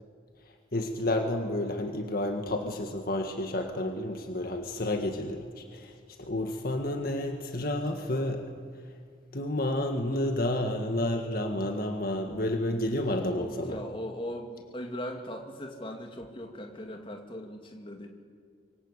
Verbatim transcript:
Eskilerden böyle hani İbrahim Tatlıses'in falan şey şarkılarını bilir misin? Böyle hani sıra geceleridir. İşte Urfa'nın etrafı dumanlı dağlar aman aman. Böyle böyle geliyor mu arada bu Ya sana? o, o, o İbrahim Tatlıses bende çok yok kanka, repertuarım içinde değil.